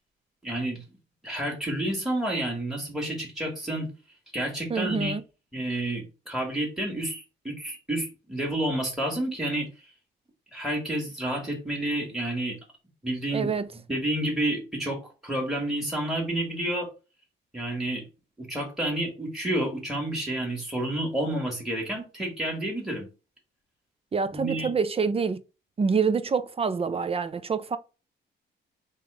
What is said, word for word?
Yani her türlü insan var yani. Nasıl başa çıkacaksın? Hı Gerçekten hani hı. e, kabiliyetlerin üst, üst üst level olması lazım ki hani herkes rahat etmeli. Yani bildiğin Evet. dediğin gibi birçok problemli insanlar binebiliyor. Yani uçakta hani uçuyor, uçan bir şey yani sorunun olmaması gereken tek yer diyebilirim. Ya tabii Hani tabii şey değil. Girdi çok fazla var yani çok fazla